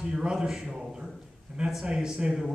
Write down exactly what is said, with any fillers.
to your other shoulder, and that's how you say the word